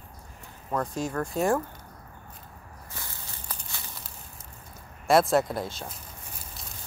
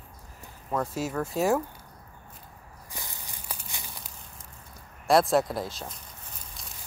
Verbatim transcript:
More feverfew. That's echinacea.